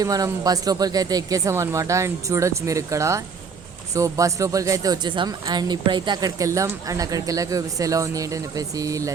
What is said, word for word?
మనం బస్ లోపలికి అయితే ఎక్కేసాం అనమాట. అండ్ చూడొచ్చు మీరు ఇక్కడ. సో బస్ లోపలికి అయితే వచ్చేసాం. అండ్ ఇప్పుడైతే అక్కడికి వెళ్దాం. అండ్ అక్కడికి వెళ్ళాక చూపిస్తే ఎలా ఉంది ఏంటని చెప్పేసి